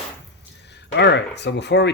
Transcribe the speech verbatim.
All right, so before we